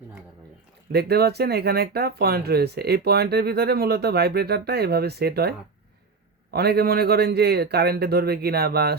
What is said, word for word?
দেখতে পাচ্ছেন এখানে একটা পয়েন্ট রয়েছে, এই পয়েন্টের ভিতরে মূলত ভাইব্রেটরটা এভাবে সেট হয়। অনেকে মনে করেন যে কারেন্টে ধরবে কিনা বা